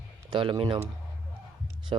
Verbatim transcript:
Ito aluminum. So